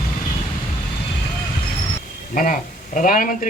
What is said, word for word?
మన ప్రధానమంత్రి